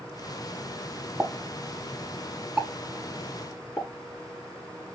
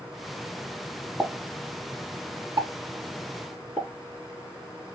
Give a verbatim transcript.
(no speech)